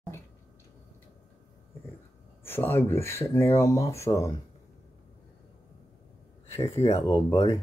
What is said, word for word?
Frog just sitting there on my phone. Check you out, little buddy.